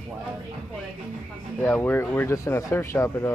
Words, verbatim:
Wow. Yeah, we're we're just in a surf shop at uh